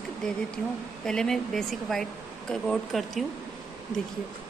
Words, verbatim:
दे देती हूँ। पहले मैं बेसिक वाइट कोट करती हूँ, देखिए।